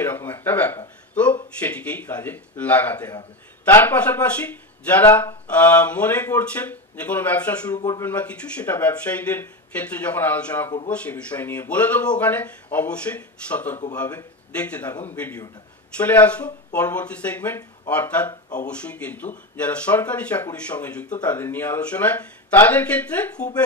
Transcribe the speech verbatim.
এরকম একটা ব্যাপার, তো সেটিকেই কাজে লাগাতে হবে। তার পাশাপাশি যারা মনে করছেন যে কোনো ব্যবসা শুরু করবেন বা কিছু, সেটা ব্যবসায়ীদের ক্ষেত্রে যখন আলোচনা করব সে বিষয় নিয়ে বলে দেবো ওখানে, অবশ্যই সতর্কভাবে দেখতে থাকুন ভিডিওটা। চলে আসবো পরবর্তী সেগমেন্ট, অর্থাৎ অবশ্যই কিন্তু যারা সরকারি চাকুরির সঙ্গে যুক্ত তাদের নিয়ে আলোচনায়। তাদের ক্ষেত্রে খুব